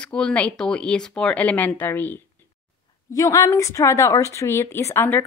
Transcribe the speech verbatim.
school na ito is for elementary. Yung aming strada or street is under